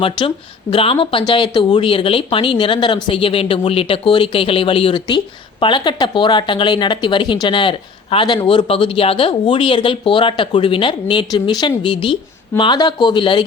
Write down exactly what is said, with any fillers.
மற்றும் கிராம பஞ்சாயத்து ஊழியர்களை பணி நிரந்தரம் செய்ய வேண்டும் உள்ளிட்ட கோரிக்கைகளை வலியுறுத்தி பலகட்ட போராட்டங்களை நடத்தி வருகின்றனர். அதன் ஒரு பகுதியாக ஊழியர்கள் போராட்ட குழுவினர் நேற்று மிஷன் வீதி மாதா கோவில் அருகே